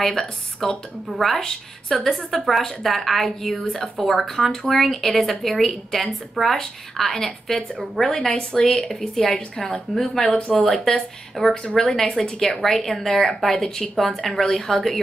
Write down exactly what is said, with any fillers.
Sculpt brush. So this is the brush that I use for contouring. It is a very dense brush uh, and it fits really nicely. If you see, I just kind of like move my lips a little like this. It works really nicely to get right in there by the cheekbones and really hug your